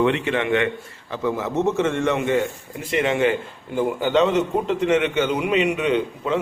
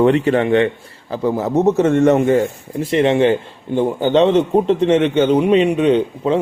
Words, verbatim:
வரிக்கிறாங்க. அப்போ அபூபக்கர் ரலியல்லாஹு அவங்க என்ன செய்கிறாங்க, இந்த அதாவது கூட்டத்தினருக்கு அது உண்மை என்று புலன்